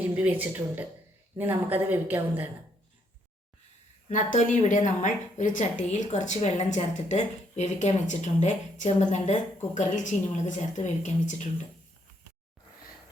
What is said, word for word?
ഇരുമ്പി വെച്ചിട്ടുണ്ട്. ഇനി നമുക്കത് വേവിക്കാവുന്നതാണ്. നത്തോലി ഇവിടെ നമ്മൾ ഒരു ചട്ടിയിൽ കുറച്ച് വെള്ളം ചേർത്തിട്ട് വേവിക്കാൻ വെച്ചിട്ടുണ്ട്. ചെമ്പുതണ്ട് കുക്കറിൽ ചീനിമുളക് ചേർത്ത് വേവിക്കാൻ വെച്ചിട്ടുണ്ട്.